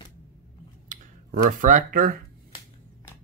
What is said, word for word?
refractor,